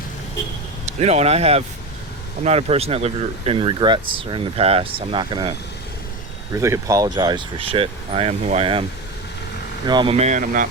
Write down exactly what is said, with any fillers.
You know, and I have, I'm not a person that lives in regrets or in the past. I'm not gonna really apologize for shit. I am who I am. You know, I'm a man. I'm not